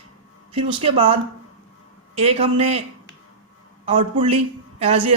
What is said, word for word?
फिर उसके बाद एक हमने आउटपुट ली एज ए